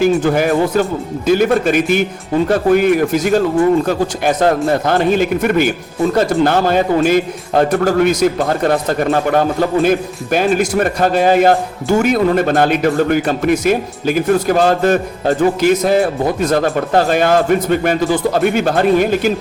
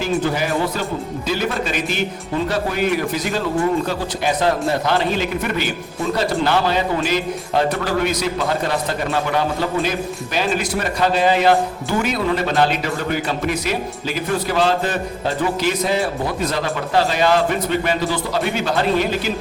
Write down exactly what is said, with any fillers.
जो है वो सिर्फ डिलीवर करी थी, उनका कोई फिजिकल उनका कुछ ऐसा था नहीं, लेकिन फिर भी उनका जब नाम आया तो उन्हें डब्ल्यू डब्ल्यू ई से बाहर का रास्ता करना पड़ा, मतलब उन्हें बैन लिस्ट में रखा गया या दूरी उन्होंने बना ली डब्ल्यू डब्ल्यू ई कंपनी से। लेकिन फिर उसके बाद जो केस है बहुत ही ज़्यादा बढ़ता गया। विंस मैकमैन तो दोस्तों अभी भी बाहर ही हैं, लेकिन